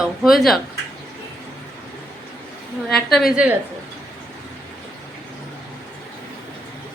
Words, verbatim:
হয়ে যাক, একটা বেজে গেছে।